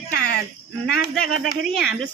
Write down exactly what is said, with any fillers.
नाच्दा गर्दाखेरि हाम्रो